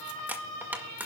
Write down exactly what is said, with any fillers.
(no speech)